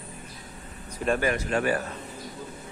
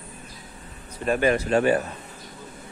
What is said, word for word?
Sudah bel, sudah bel.